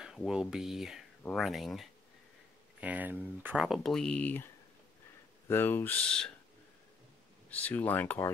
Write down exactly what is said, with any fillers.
will be running, and probably those Sioux Line cars